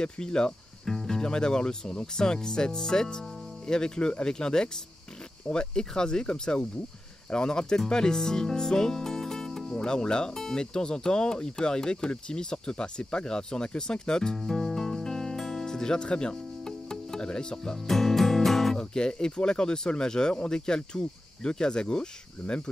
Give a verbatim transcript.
appuie là, qui permet d'avoir le son. Donc cinq, sept, sept, et avec le, avec l'index, on va écraser comme ça au bout. Alors on n'aura peut-être pas les six sons, bon là on l'a, mais de temps en temps, il peut arriver que le petit mi sorte pas. C'est pas grave, si on n'a que cinq notes, c'est déjà très bien. Ah ben là il sort pas. Ok, et pour l'accord de sol majeur, on décale tout deux cases à gauche, le même